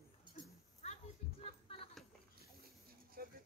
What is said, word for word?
Happy six months pala kayo.